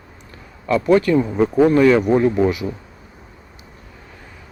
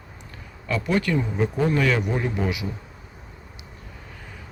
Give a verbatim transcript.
а потім виконує волю Божу.